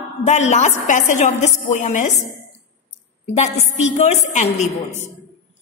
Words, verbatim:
the last passage of this poem is The Speaker's Angry Words.